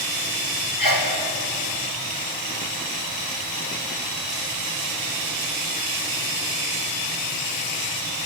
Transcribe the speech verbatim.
(no speech)